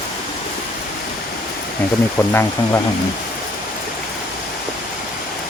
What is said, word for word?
มันก็มีคนนั่งข้างล่าง